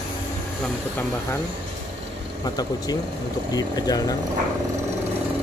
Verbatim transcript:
lampu tambahan mata kucing untuk di perjalanan.